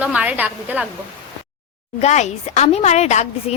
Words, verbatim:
মারে ডাক দিতে লাগবো। গাইস আমি মারে ডাক দিছি